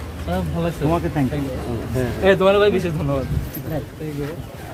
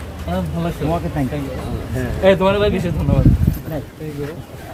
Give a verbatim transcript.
ভালো তোমাকে thank you. এই তোমার ভাই বিশেষ ধন্যবাদ।